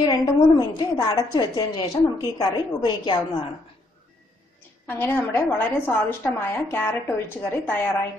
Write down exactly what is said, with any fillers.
രണ്ട് മൂന്ന് മിനിറ്റ് ഇത് അടച്ചു വെച്ചതിന് ശേഷം നമുക്ക് ഈ കറി ഉപയോഗിക്കാവുന്നതാണ്. അങ്ങനെ നമ്മുടെ വളരെ സ്വാദിഷ്ടമായ ക്യാരറ്റ് ഒഴിച്ചുകറി തയ്യാറായി.